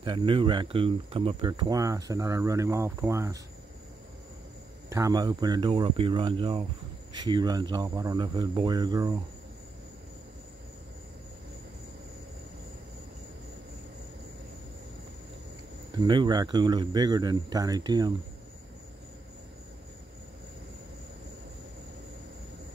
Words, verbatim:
That new raccoon come up here twice and I done run him off twice. Time I open the door up, he runs off. She runs off. I don't know if it's a boy or girl. The new raccoon looks bigger than Tiny Tim.